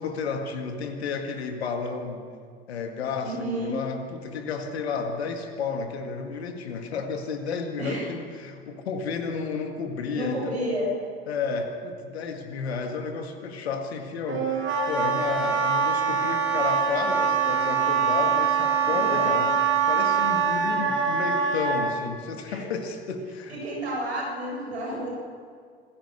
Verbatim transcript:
alternativo. Tentei aquele balão é, gástrico Uhum. lá. Puta, que gastei lá dez pau naquele, eu lembro direitinho. Aquela eu gastei dez mil reais porque o convênio não, não cobria. Não Então, cobria? é, puta, dez mil reais. É um negócio super chato. Você enfia o. Pô, é uma, é uma endoscopia que o cara faz, você tá desacordado, mas você acorda, cara. Parece engolir leitão, assim. Você tá parecendo. E quem tá lá dentro da,